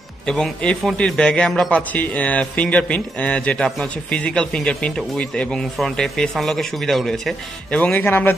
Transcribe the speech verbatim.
এবং এই ফোনটির ব্যাগে আমরা পাচ্ছি ফিঙ্গারপ্রিন্ট, যেটা আপনার হচ্ছে ফিজিক্যাল ফিঙ্গারপ্রিন্ট উইথ এবং ফ্রন্টে ফেস আনলকের সুবিধাও রয়েছে। এবং এখানে আমরা